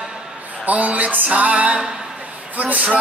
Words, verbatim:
Only time for trying.